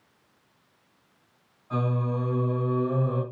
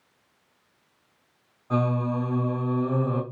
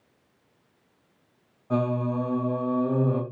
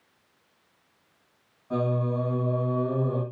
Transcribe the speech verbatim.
(no speech)